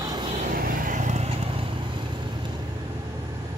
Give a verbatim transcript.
(no speech)